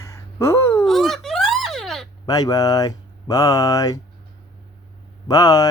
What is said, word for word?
Bye bye. Bye. Bye.